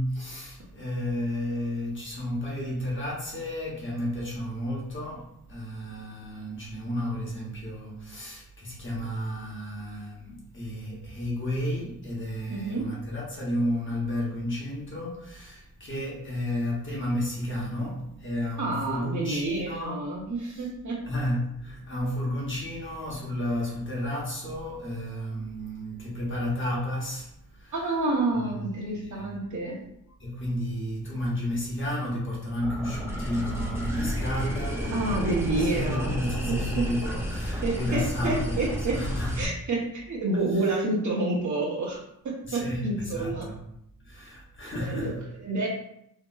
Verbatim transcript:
Eh, ci sono un paio di terrazze che a me piacciono molto, eh, ce n'è una per esempio che si chiama eh, Hegway ed è Mhm. una terrazza di un albergo in centro che è a tema messicano e ha un Ah, furgoncino, bellino. eh, ha un furgoncino sul, sul terrazzo ehm, che prepara tapas. Ah, interessante. E quindi tu mangi messicano, ti portano anche un shottino di mezcal Ah, e sei, sei subito rilassato. Bu- Buona tutto un po', Sì, insomma. esatto. Bello. Beh,